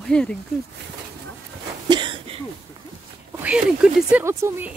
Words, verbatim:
Herregud. Oh herregud, det ser ut som i